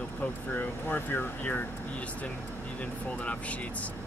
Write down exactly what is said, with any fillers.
You'll poke through, or if you're you're you just didn't you didn't fold enough sheets.